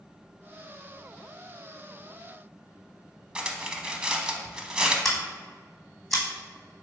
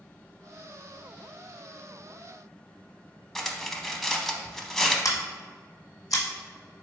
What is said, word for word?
(no speech)